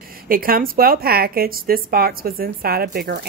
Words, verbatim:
It comes well packaged. This box was inside a bigger